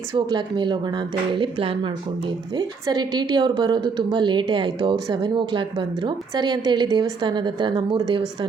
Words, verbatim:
Six ಓ clock ಮೇಲೆ ಹೋಗೋಣ ಅಂತ ಹೇಳಿ ಪ್ಲಾನ್ ಮಾಡ್ಕೊಂಡಿದ್ವಿ. ಸರಿ ಟಿ ಟಿ ಅವ್ರು ಬರೋದು ತುಂಬಾ ಲೇಟೇ ಆಯ್ತು. ಅವ್ರು ಸೆವೆನ್ ಓ ಕ್ಲಾಕ್ ಬಂದ್ರು. ಸರಿ ಅಂತ ಹೇಳಿ ದೇವಸ್ಥಾನದ ಹತ್ರ, ನಮ್ಮೂರು ದೇವಸ್ಥಾನ